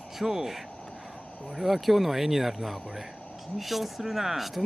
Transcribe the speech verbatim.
今日俺は今日の絵になるなこれ。緊張するな。人